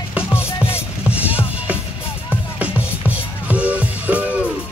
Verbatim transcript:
(no speech)